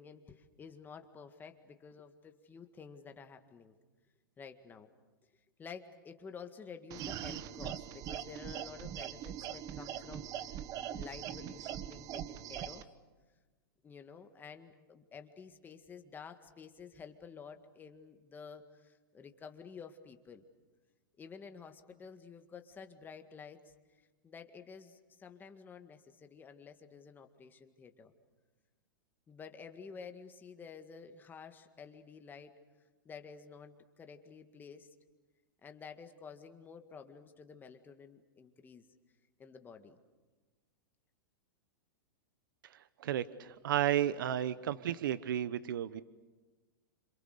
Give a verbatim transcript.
is not perfect because of the few things that are happening right now. Like it would also reduce the health cost because there are a lot of benefits that come from light pollution being taken care of, you know, and empty spaces, dark spaces help a lot in the recovery of people. Even in hospitals, you've got such bright lights that it is sometimes not necessary unless it is an operation theater. But everywhere you see there is a harsh L E D light that is not correctly placed, and that is causing more problems to the melatonin increase in the body. Correct. I I completely agree with your view.